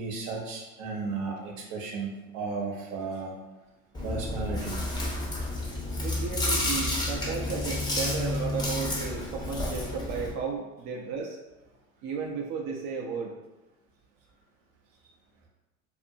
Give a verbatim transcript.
is such an uh, expression of uh, personality. It really is. Sometimes I think children are not about uh, someone just by how they dress, even before they say a word.